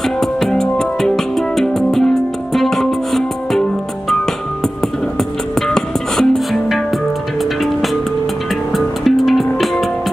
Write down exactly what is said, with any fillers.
(no speech)